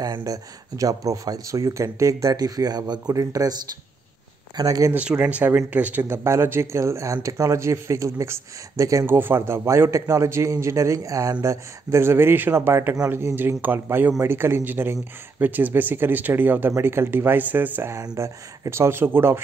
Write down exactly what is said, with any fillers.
and uh, job profile. So you can take that if you have a good interest. And again, the students have interest in the biological and technology field mix, they can go for the biotechnology engineering, and uh, there is a variation of biotechnology engineering called biomedical engineering, which is basically study of the medical devices, and uh, it's also a good option